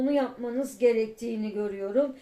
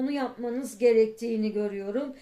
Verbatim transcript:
Bunu yapmanız gerektiğini görüyorum.